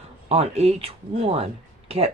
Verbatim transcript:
on each one. Kept